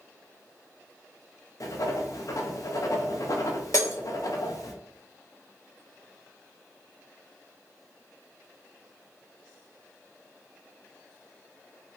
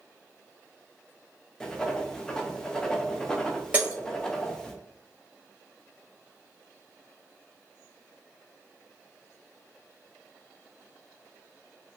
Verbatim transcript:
(no speech)